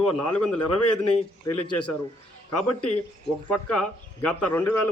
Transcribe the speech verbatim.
నాలుగు వందల ఇరవై ఐదుని రిలీజ్ చేశారు. కాబట్టి ఒక పక్క గత రెండు వేల